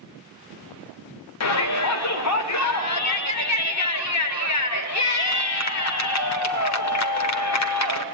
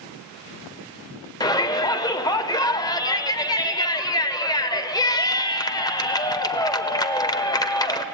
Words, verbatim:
(no speech)